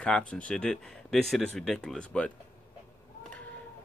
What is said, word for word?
cops and shit. It, this shit is ridiculous. But